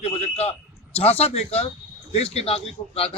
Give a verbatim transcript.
budget का झांसा देकर देश के नागरिकों को